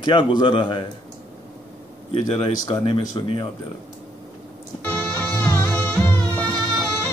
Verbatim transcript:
क्या गुजर रहा है ये जरा इस गाने में सुनिए आप जरा।